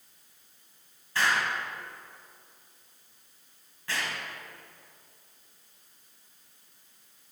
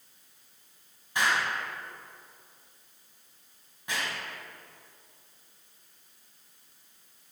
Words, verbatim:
(no speech)